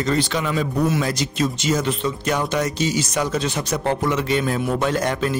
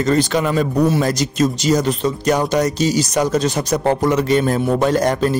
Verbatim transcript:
इसका नाम है बूम मैजिक क्यूब। जी हाँ दोस्तों, क्या होता है कि इस साल का जो सबसे पॉपुलर गेम है मोबाइल ऐप है